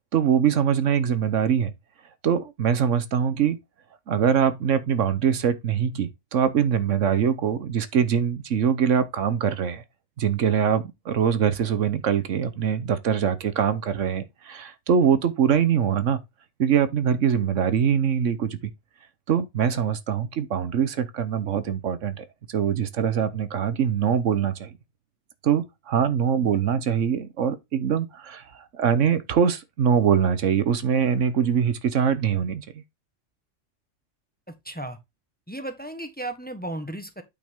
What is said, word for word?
तो वो भी समझना एक ज़िम्मेदारी है। तो मैं समझता हूँ कि अगर आपने अपनी बाउंड्री सेट नहीं की, तो आप इन ज़िम्मेदारियों को जिसके जिन चीज़ों के लिए आप काम कर रहे हैं, जिनके लिए आप रोज़ घर से सुबह निकल के अपने दफ़्तर जाके काम कर रहे हैं, तो वो तो पूरा ही नहीं हुआ ना, क्योंकि आपने घर की ज़िम्मेदारी ही नहीं ली कुछ भी। तो मैं समझता हूँ कि बाउंड्री सेट करना बहुत इम्पोर्टेंट है। जो जिस तरह से आपने कहा कि नो बोलना चाहिए। तो हाँ, नो बोलना चाहिए और एकदम यानी ठोस नो बोलना चाहिए, उसमें यानी कुछ भी हिचकिचाहट नहीं होनी चाहिए। अच्छा, ये बताएँगे कि आपने बाउंड्रीज़ का